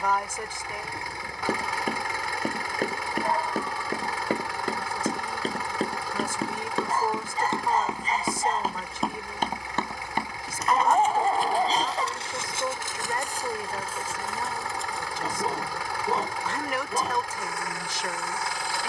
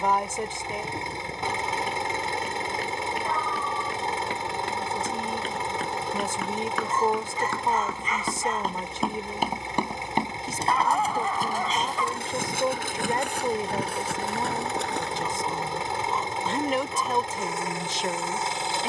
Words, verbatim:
Vai, so to stay. Fatigue, must weep and forced apart from so much evil. He's awful and just spoke dreadfully about this man. I'm no telltale, I'm sure.